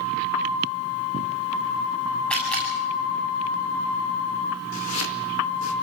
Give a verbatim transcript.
(no speech)